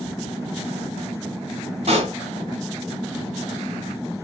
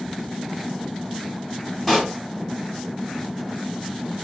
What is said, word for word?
(no speech)